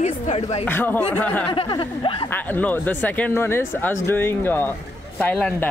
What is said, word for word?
He's third wife. No, the second one is us doing uh, Thailand dance.